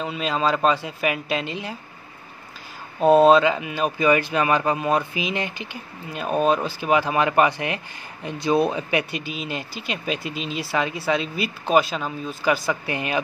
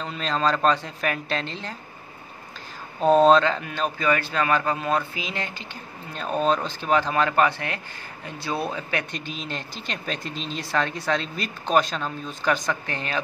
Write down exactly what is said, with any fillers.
उनमें हमारे पास है फेंटेनिल है, और ओपियोइड्स में हमारे पास मॉर्फिन है, ठीक है, और उसके बाद हमारे पास है जो पैथिडीन है, ठीक है, पैथिडीन। ये सारी की सारी विद कॉशन हम यूज़ कर सकते हैं।